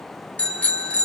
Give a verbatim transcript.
(no speech)